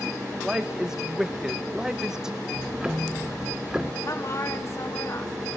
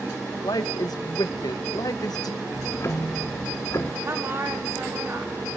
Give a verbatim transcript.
Life is wicked. Life is... Come on, someone on.